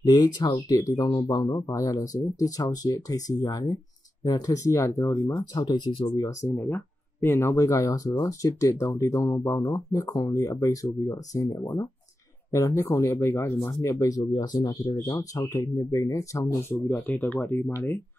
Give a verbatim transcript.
Lay chow did the don't know bound of Violence, the chow shit takes yard. There are Tessie at Grolima, chow takes over your senior. Being now big guy also ship did down the don't know bound of Nick only a base over your senior one. There are Nick only a big guy, near base over your senior, chow take the bane, chow no so we are data what he marry.